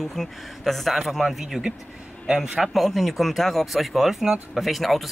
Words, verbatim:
suchen, dass es da einfach mal ein Video gibt. Ähm, schreibt mal unten in die Kommentare, ob es euch geholfen hat, bei welchen Autos